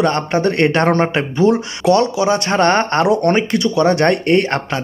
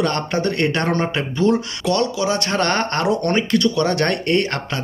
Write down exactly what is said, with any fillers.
আপনাদের এই ধারণাটা ভুল। কল করা ছাড়া আরও অনেক কিছু করা যায় এই আপনাদের